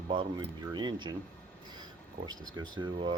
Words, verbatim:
bottom of your engine. Of course, this goes to uh,